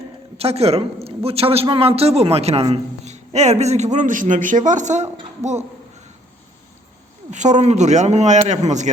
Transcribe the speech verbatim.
takıyorum. Bu çalışma mantığı bu makinenin. Eğer bizimki bunun dışında bir şey varsa bu sorunludur. Yani bunun ayar yapılması gerekiyor.